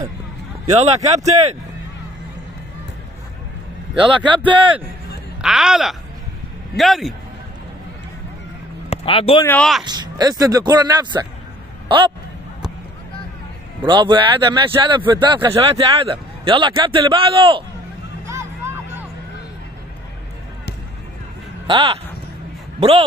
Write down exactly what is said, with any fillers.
يلا يا كابتن، يلا يا كابتن، تعالى جري على الجون يا وحش، اسند الكوره لنفسك. هوب برافو يا ادم، ماشي يا ادم في الثلاث خشبات يا ادم. يلا يا كابتن اللي بعده. ها برافو.